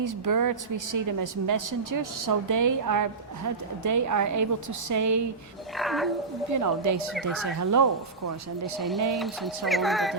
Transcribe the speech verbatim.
These birds, we see them as messengers, so they are they are able to say, you know, they they say hello, of course, and they say names and so on. But